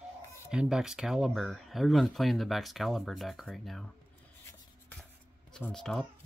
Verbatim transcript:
And Baxcalibur. Everyone's playing the Baxcalibur deck right now. So unstop.